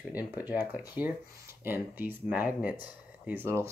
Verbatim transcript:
to an input jack like here, and these magnets, these little